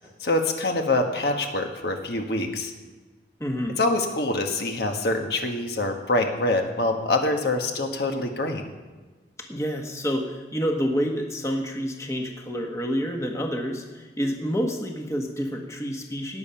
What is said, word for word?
so it's kind of a patchwork for a few weeks. It's Hmm. always cool to see how certain trees are bright red while others are still totally green. Yes, so you know, the way that some trees change color earlier than others is mostly because different tree species